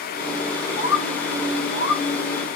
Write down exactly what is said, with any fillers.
(no speech)